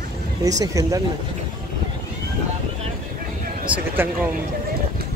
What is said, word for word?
¿Qué dice gendarme? Dice que están con